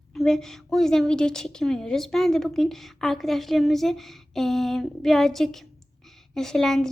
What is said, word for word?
Ve o yüzden video çekemiyoruz. Ben de bugün arkadaşlarımızı e, birazcık neşelendirmek